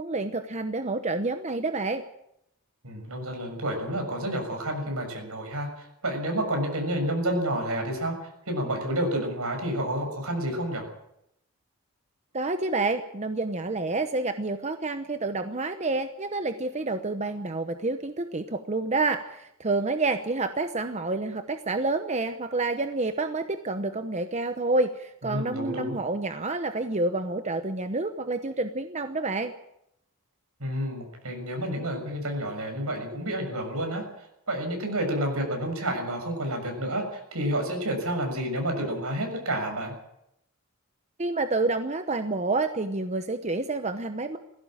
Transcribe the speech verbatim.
huấn luyện thực hành để hỗ trợ nhóm này đó bạn. Ừm, nông dân lớn tuổi đúng là có rất nhiều khó khăn khi mà chuyển đổi ha. Vậy nếu mà còn những cái người nông dân nhỏ lẻ thì sao? Khi mà mọi thứ đều tự động hóa thì họ có khó khăn gì không nhỉ? Có chứ bạn, nông dân nhỏ lẻ sẽ gặp nhiều khó khăn khi tự động hóa nè, nhất là chi phí đầu tư ban đầu và thiếu kiến thức kỹ thuật luôn đó. Thường á nha, chỉ hợp tác xã hội là hợp tác xã lớn nè, hoặc là doanh nghiệp á, mới tiếp cận được công nghệ cao thôi. Còn Ừm, đúng, nông nông đúng. hộ nhỏ là phải dựa vào hỗ trợ từ nhà nước hoặc là chương trình khuyến nông đó bạn. Ừm, thì nếu mà những người kinh doanh nhỏ lẻ như vậy thì cũng bị ảnh hưởng luôn á. Vậy những cái người từng làm việc ở nông trại mà không còn làm việc nữa thì họ sẽ chuyển sang làm gì nếu mà tự động hóa hết tất cả hả bạn? Khi mà tự động hóa toàn bộ á, thì nhiều người sẽ chuyển sang vận hành máy móc